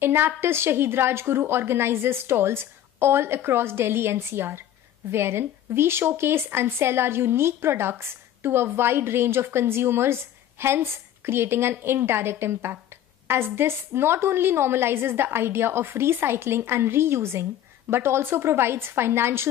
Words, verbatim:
Enactus Shahid Rajguru organizes stalls all across Delhi N C R, wherein we showcase and sell our unique products to a wide range of consumers, hence creating an indirect impact. As this not only normalizes the idea of recycling and reusing, but also provides financial